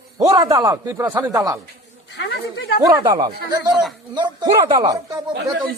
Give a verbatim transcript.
পুরা দালাল, ত্রিপুরা স্বাধীন দালাল, পুরা দালাল, পুরা দালাল।